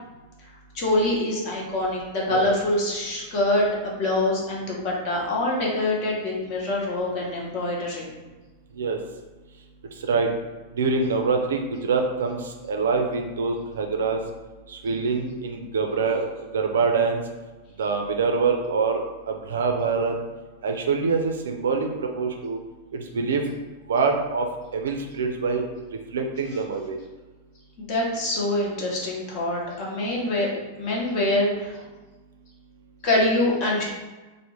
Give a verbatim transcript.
Choli is iconic. The colorful skirt, a blouse, and dupatta, all decorated with mirror work and embroidery. Yes, it's right. During Navratri, Gujarat comes alive with those ghagras swirling in Gabra, Garba dance. The mirror work or Abha Bharat actually has a symbolic purpose too. It's believed ward off evil spirits by reflecting them away. That's so interesting thought. A men wear, men wear kadiu and